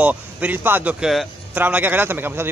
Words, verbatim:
Per il paddock, tra una gara e l'altra mi è capitato di